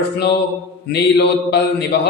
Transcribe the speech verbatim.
Krishna Nilotpal निवह